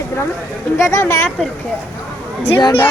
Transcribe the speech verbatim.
இங்க தான் மேப் இருக்கு.